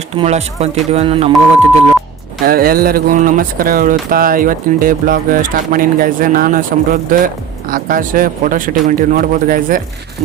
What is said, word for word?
ಎಷ್ಟು ಮುಳ್ಳು ಹಾಸ್ಕೊಂತಿದ್ವಿ ಅನ್ನೋ ನಮಗೂ ಗೊತ್ತಿದ್ದಿಲ್ಲ. ಎಲ್ಲರಿಗೂ ನಮಸ್ಕಾರ ಹೇಳುತ್ತಾ ಇವತ್ತಿನ ಡೇ ಬ್ಲಾಗ್ ಸ್ಟಾರ್ಟ್ ಮಾಡೀನಿ ಗೈಸ್. ನಾನು ಸಮೃದ್ಧ ಆಕಾಶ ಫೋಟೋ ಶೂಟಿಂಗ್ ಹೊಂಟಿವಿ ನೋಡ್ಬೋದು ಗೈಸ್.